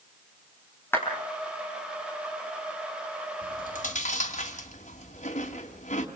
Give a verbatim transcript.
(no speech)